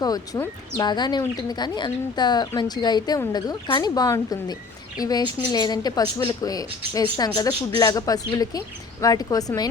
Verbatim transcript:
తీసుకోవచ్చు, బాగానే ఉంటుంది కానీ అంత మంచిగా అయితే ఉండదు, కానీ బాగుంటుంది. ఈ వేస్ట్ని లేదంటే పశువులకు వేస్తాం కదా ఫుడ్ లాగా పశువులకి, వాటి కోసమైనా